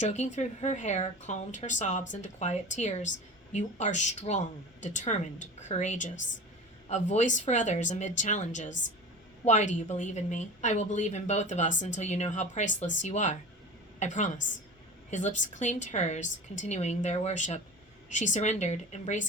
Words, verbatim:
Stroking through her hair calmed her sobs into quiet tears. You are strong, determined, courageous. A voice for others amid challenges. Why do you believe in me? I will believe in both of us until you know how priceless you are. I promise. His lips claimed hers, continuing their worship. She surrendered, embracing